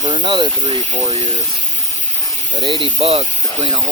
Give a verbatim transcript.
for another three, four years. At eighty bucks to clean a whole